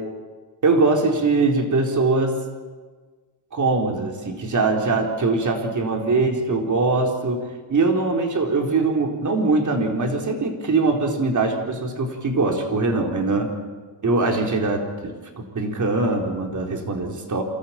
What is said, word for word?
Eu gosto de, de pessoas cômodas, assim, que já, já, que eu já fiquei uma vez, que eu gosto. E eu normalmente eu, eu viro, um- não muito amigo, mas eu sempre crio uma proximidade com pessoas que eu fico e gosto, tipo o Renan. O Renan, eu, a gente ainda fica brincando, mandando responder as histórias.